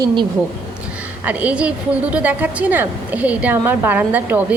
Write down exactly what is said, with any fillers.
চিন্নি ভোগ। আর এই যে ফুল দুটো দেখাচ্ছি না, এইটা আমার বারান্দার টবে